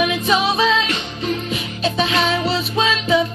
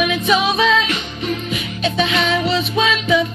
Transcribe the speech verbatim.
When it's over, if the high was worth the